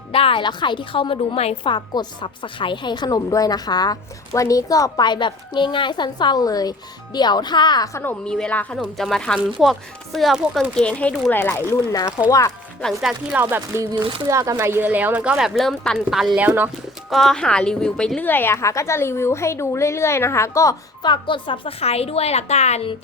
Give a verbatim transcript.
ได้แล้วใครที่เข้ามาดูใหม่ฝากกด ซับสไครบ์ ให้ขนมด้วยนะคะวันนี้ก็ไปแบบง่ายๆสั้นๆเลยเดี๋ยวถ้าขนมมีเวลาขนมจะมาทำพวกเสื้อพวกกางเกงให้ดูหลายๆรุ่นนะเพราะว่าหลังจากที่เราแบบรีวิวเสื้อกันมาเยอะแล้วมันก็แบบเริ่มตันๆแล้วเนาะก็หารีวิวไปเรื่อยอะค่ะก็จะรีวิวให้ดูเรื่อยๆนะคะก็ฝากกด ซับสไครบ์ ด้วยละกัน